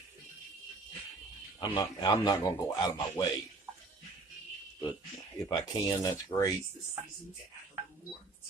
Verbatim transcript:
I'm not, I'm not going to go out of my way. But if I can, that's great.